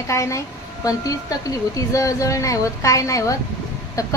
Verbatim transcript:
काय नाही, पण तीच तकलीफ होती, जळजळ नाही होत, काय नाही होत.